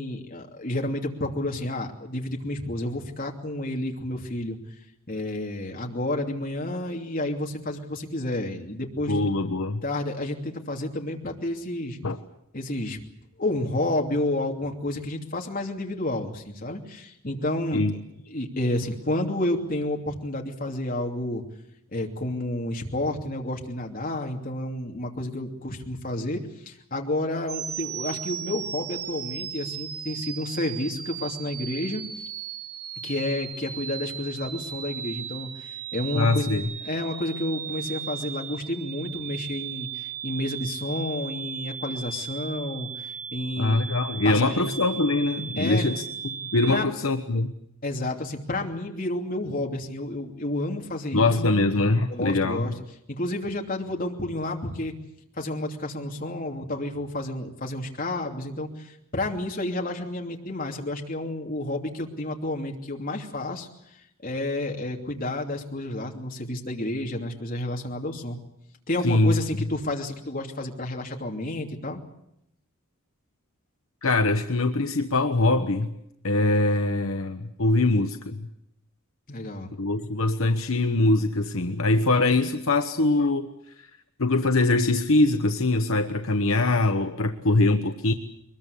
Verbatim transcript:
eh, geralmente eu procuro assim, ah, dividir com minha esposa, eu vou ficar com ele e com meu filho é, agora de manhã e aí você faz o que você quiser. E depois de Boa, boa. tarde a gente tenta fazer também para ter esses, esses, ou um hobby ou alguma coisa que a gente faça mais individual, assim, sabe? Então, Sim. e- é, assim, quando eu tenho a oportunidade de fazer algo é, como um esporte, né? Eu gosto de nadar, então é um- uma coisa que eu costumo fazer. Agora, eu tenho- eu acho que o meu hobby atualmente, assim, tem sido um serviço que eu faço na igreja que é que é cuidar das coisas lá do som da igreja. Então, é uma Ah, coisa sei. é uma coisa que eu comecei a fazer lá, gostei muito, mexer em, em mesa de som, em equalização, Ah, em legal. E é uma passagem. profissão também, né? Não deixa de ser, É, vira uma pra, profissão também. exato, assim, para mim virou o meu hobby, assim, eu, eu, eu amo fazer isso. Gosta mesmo, né? Gosto, gosto. Legal. Inclusive, hoje à tarde eu vou dar um pulinho lá, porque fazer uma modificação no som, vou- talvez vou fazer, um, fazer uns cabos. Então, para mim, isso aí relaxa a minha mente demais, sabe? Eu acho que é um, o hobby que eu tenho atualmente, que eu mais faço, é, é cuidar das coisas lá no serviço da igreja, nas coisas relacionadas ao som. Tem alguma coisa assim que Sim. tu faz, assim, que tu gosta de fazer para relaxar tua mente e tal? Cara, acho que o meu principal hobby é ouvir música. Legal. Eu ouço bastante música, assim. Aí fora isso, faço, procuro fazer exercício físico, assim, eu saio para caminhar ou para correr um pouquinho.